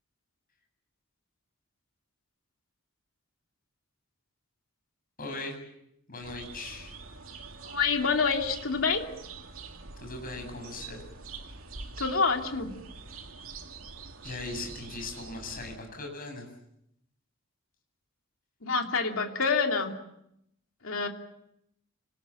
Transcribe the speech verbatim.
Oi, boa noite. Oi, boa noite, tudo bem? Tudo bem com você? Tudo ótimo. E aí, você tem visto alguma série bacana? Uma série bacana?